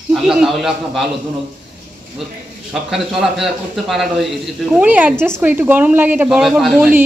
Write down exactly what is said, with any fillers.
আল্লাহ তাহলে আপনার ভালো দুনো সবখানে চলাফেরা করতে পারাটা করি অ্যাডজাস্ট করি একটু গরম লাগে এটা বরাবর বলি